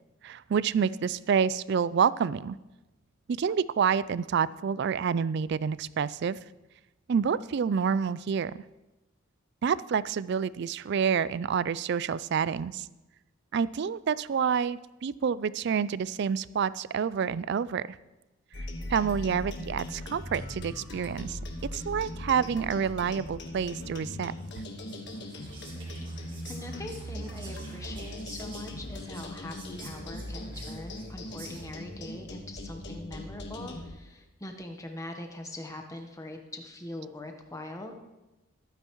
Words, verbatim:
which makes the space feel welcoming. You can be quiet and thoughtful or animated and expressive, and both feel normal here. That flexibility is rare in other social settings. I think that's why people return to the same spots over and over. Familiarity adds comfort to the experience. It's like having a reliable place to reset. Another thing I appreciate so much is how happy hour can turn an ordinary day into something memorable. Nothing dramatic has to happen for it to feel worthwhile.